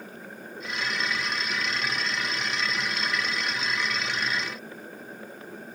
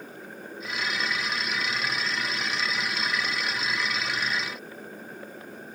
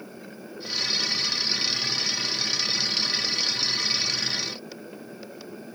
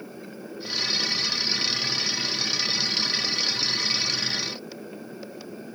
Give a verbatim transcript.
(no speech)